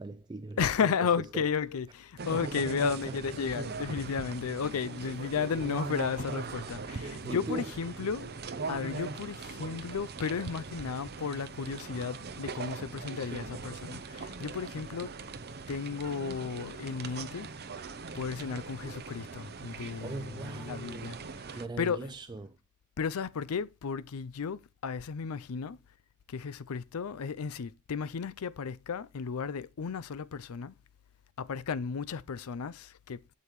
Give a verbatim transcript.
Palestina. Ok, ok, ok, veo a dónde quieres llegar, definitivamente. Ok, definitivamente no esperaba esa respuesta. Yo, por ejemplo, a ver, yo, por ejemplo, pero es más que nada por la curiosidad de cómo se presentaría esa persona. Yo, por ejemplo, tengo en mente poder cenar con Jesucristo de la Biblia. Pero, pero ¿sabes por qué? Porque yo a veces me imagino que Jesucristo, en sí, ¿te imaginas que aparezca en lugar de una sola persona, aparezcan muchas personas que